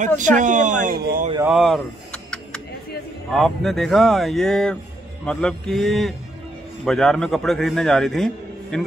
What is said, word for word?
अच्छा वाह यार, आपने देखा ये मतलब कि बाजार में कपड़े खरीदने जा रही थी,